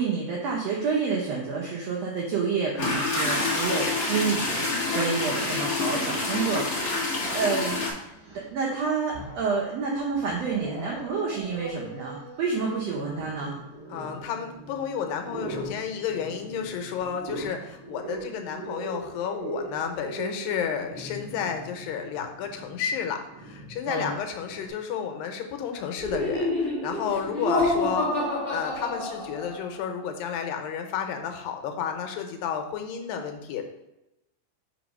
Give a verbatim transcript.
你的大学专业的选择是说他的就业可能是没有英语专业这么好找工作，呃，那他呃那他们反对你的男朋友是因为什么呢？为什么不喜欢他呢？啊、呃，他们不同意我男朋友，首先一个原因就是说，就是我的这个男朋友和我呢本身是身在就是两个城市了。身在两个城市，就是说我们是不同城市的人，然后如果说，呃，他们是觉得就是说，如果将来两个人发展的好的话，那涉及到婚姻的问题，